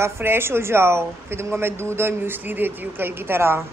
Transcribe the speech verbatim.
Fresh हो जाओ, फिर तुमको मैं दूध और म्यूसली देती हूँ कल की तरह।